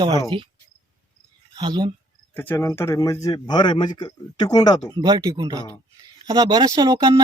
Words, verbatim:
वाढती अजून त्याच्यानंतर म्हणजे भर आहे म्हणजे टिकून राहतो भर टिकून राहतो आता बऱ्याचशा लोकांना